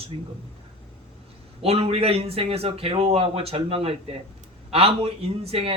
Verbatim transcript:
모습인 겁니다. 오늘 우리가 인생에서 괴로워하고 절망할 때, 아무 인생의